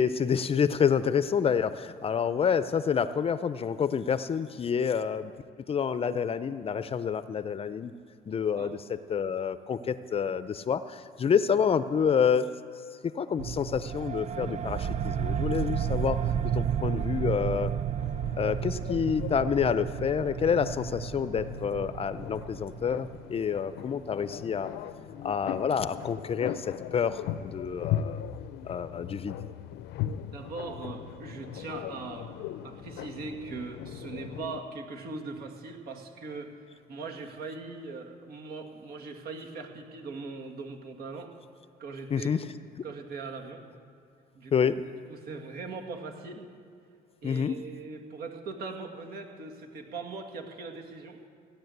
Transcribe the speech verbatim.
Et c'est des sujets très intéressants d'ailleurs. Alors ouais, ça c'est la première fois que je rencontre une personne qui est euh, plutôt dans l'adrénaline, la recherche de la- l'adrénaline, de, euh, de cette euh, conquête euh, de soi. Je voulais savoir un peu, euh, c'est quoi comme sensation de faire du parachutisme? Je voulais juste savoir de ton point de vue, euh, euh, qu'est-ce qui t'a amené à le faire et quelle est la sensation d'être euh, à l'empaisanteur et euh, comment tu as réussi à, à, voilà, à conquérir cette peur de, euh, euh, du vide? D'abord, euh, je tiens à, à préciser que ce n'est pas quelque chose de facile parce que moi j'ai failli, euh, moi, moi, j'ai failli faire pipi dans mon, dans mon pantalon quand j'étais Mhm. quand j'étais à l'avion. Du coup, Oui. du coup, c'est vraiment pas facile. Mhm. Et pour être totalement honnête, c'était pas moi qui a pris la décision.